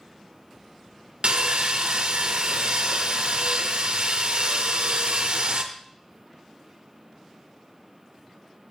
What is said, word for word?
(no speech)